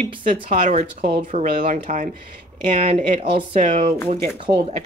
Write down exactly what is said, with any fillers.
sits hot or it's cold for a really long time. And it also will get cold